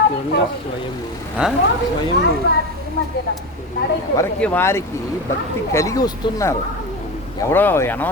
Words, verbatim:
ఎవరికి వారికి భక్తి కలిగి వస్తున్నారు. ఎవడో ఎనవ